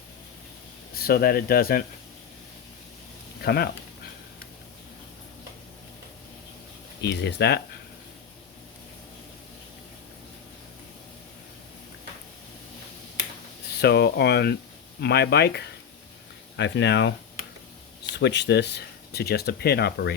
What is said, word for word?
so that it doesn't come out. Easy as that. So on my bike, I've now switched this to just a pin operation.